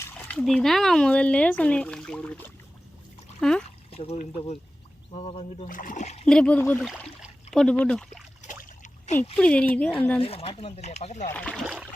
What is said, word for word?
இதுதான் நான் முதல்ல சொன்னேன். ஆ இந்த போது போது போட்டு போட்டு இப்படி தெரியுது அந்த